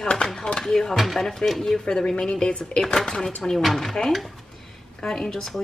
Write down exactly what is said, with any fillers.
how it can help you, how it can benefit you for the remaining days of April twenty twenty-one, okay? God, angels, Holy